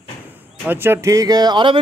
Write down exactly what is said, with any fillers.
अच्छा ठीक है। अरे